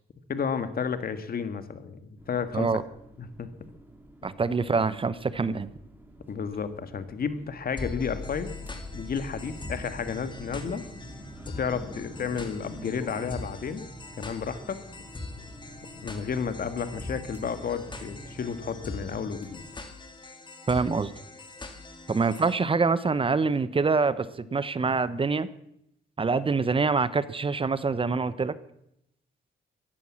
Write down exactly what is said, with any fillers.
كده اه محتاج لك عشرين مثلا، يعني محتاج لك خمسة. اه، احتاج لي فعلا خمسة كمان. بالظبط، عشان تجيب حاجة دي دي ار خمسة جيل حديث آخر حاجة ناز- نازلة، وتعرف ت- تعمل ابجريد عليها بعدين كمان براحتك، من غير ما تقابلك مشاكل بقى وتقعد تشيل وتحط من أول وجديد. فاهم قصدي. طب ما ينفعش حاجة مثلا أقل من كده بس تمشي معايا الدنيا، على قد الميزانية، مع كارت شاشة مثلا زي ما أنا قلت لك؟